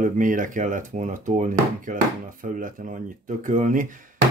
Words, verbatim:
Előbb mélyre kellett volna tolni, nem kellett volna a felületen annyit tökölni.